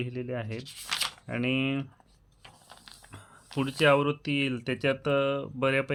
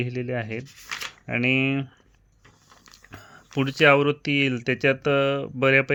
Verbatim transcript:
लिहिलेले आहेत आणि पुढची आवृत्ती येईल त्याच्यात बऱ्यापैकी